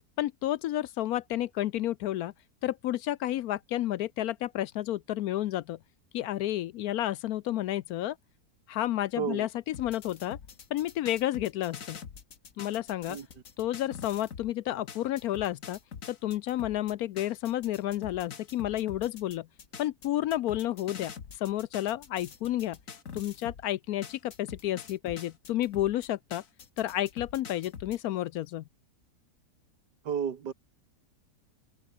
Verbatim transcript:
पण तोच जर संवाद त्याने कंटिन्यू ठेवला, तर पुढच्या काही वाक्यांमध्ये त्याला त्या प्रश्नाचं उत्तर मिळून जातं, की "अरे, याला असं नव्हतं म्हणायचं. हा माझ्या हो. भल्यासाठीच म्हणत होता, पण मी ते वेगळंच घेतलं असतं." मला सांगा, हं, हं. तो जर संवाद तुम्ही तिथं अपूर्ण ठेवला असता, तर तुमच्या मनामध्ये गैरसमज निर्माण झाला असता, की मला एवढंच बोललं. पण पूर्ण बोलणं होऊ द्या. समोरच्याला ऐकून घ्या. तुमच्यात ऐकण्याची कपॅसिटी असली पाहिजे. तुम्ही बोलू शकता, तर ऐकलं पण पाहिजे तुम्ही समोरच्याचं. हो, बरोबर.